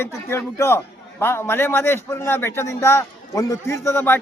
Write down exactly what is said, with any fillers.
ಅಂತ ಹೇಳ್ಬಿಟ್ಟು ಮಲೆ ಮಹದೇಶ್ವರನ ಬೆಟ್ಟದಿಂದ ಒಂದು ತೀರ್ಥದ ಬಾಟಿ